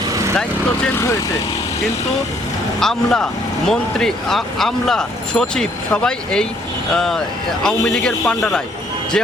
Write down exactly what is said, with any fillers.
দায়িত্ব চেঞ্জ হয়েছে, কিন্তু আমলা মন্ত্রী আমলা সচিব সবাই এই আওয়ামী লীগের পান্ডারায়।